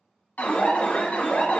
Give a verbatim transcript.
(no speech)